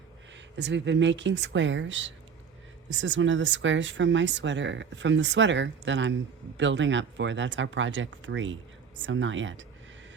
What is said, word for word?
is we've been making squares. This is one of the squares from my sweater, from the sweater that I'm building up for. That's our project three, so not yet.